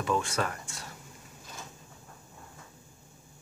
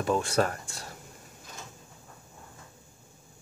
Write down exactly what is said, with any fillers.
both sides.